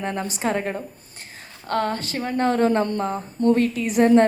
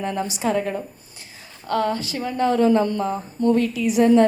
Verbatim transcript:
ನಮಸ್ಕಾರಗಳು. ಶಿವಣ್ಣ ಅವರು ನಮ್ಮ ಮೂವಿ ಟೀಸರ್ನ